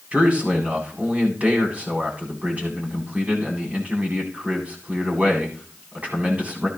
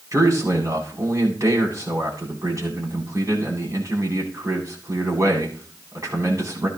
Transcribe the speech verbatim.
Curiously enough, only a day or so after the bridge had been completed and the intermediate cribs cleared away, a tremendous rain